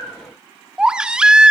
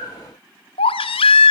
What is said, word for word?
(no speech)